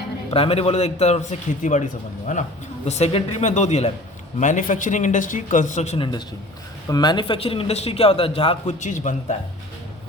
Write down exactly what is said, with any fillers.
Primary बोले तो एक तरफ से खेती बाड़ी समझ लो, है ना। तो सेकेंडरी में दो दिया है, मैन्युफैक्चरिंग इंडस्ट्री, कंस्ट्रक्शन इंडस्ट्री। तो मैन्युफैक्चरिंग इंडस्ट्री क्या होता है, जहाँ कुछ चीज़ बनता है,